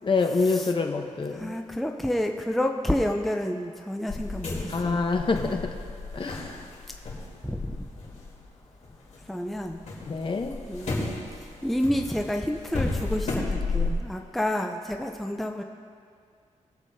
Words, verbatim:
네, 음료수를 먹든. 아, 그렇게 그렇게 연결은 전혀 생각 못했어요. 아. 그러면 네. 이미 제가 힌트를 주고 시작할게요. 아까 제가 정답을